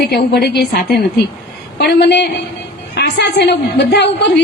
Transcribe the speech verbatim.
કહેવું પડે કે સાથે નથી, પણ મને આશા છે ને બધા ઉપર